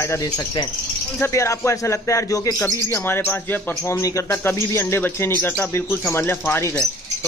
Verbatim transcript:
फायदा दे सकते हैं। कौन सा पेयर आपको ऐसा लगता है यार जो कि कभी भी हमारे पास जो है परफॉर्म नहीं करता, कभी भी अंडे बच्चे नहीं करता, बिल्कुल समझ लें फारिग है?